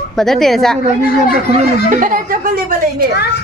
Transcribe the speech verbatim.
Mother Teresa.